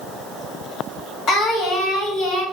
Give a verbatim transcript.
Oh yeah, yeah,